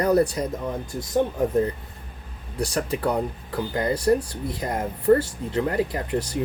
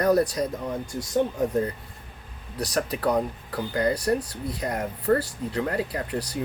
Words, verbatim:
Now let's head on to some other Decepticon comparisons. We have first the Dramatic Capture series